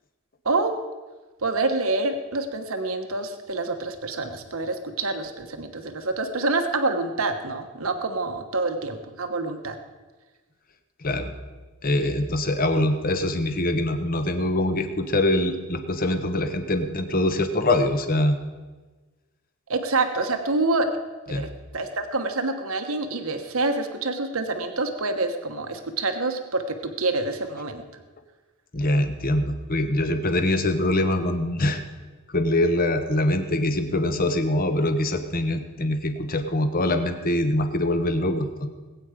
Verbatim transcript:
O poder leer los pensamientos de las otras personas, poder escuchar los pensamientos de las otras personas a voluntad, ¿no? No como todo el tiempo, a voluntad. Claro. Eh, entonces, a voluntad, eso significa que no, no tengo como que escuchar el, los pensamientos de la gente dentro de cierto radio, o sea... Exacto, o sea, tú yeah. estás conversando con alguien y deseas escuchar sus pensamientos, puedes como escucharlos porque tú quieres ese momento. Ya entiendo. Yo siempre he tenido ese problema con, con leer la, la mente, que siempre he pensado así como, oh, pero quizás tengas, tengas que escuchar como toda la mente y demás que te vuelven loco.